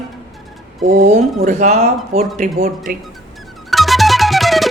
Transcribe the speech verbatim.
ஓம் முருகா போற்றி போற்றி.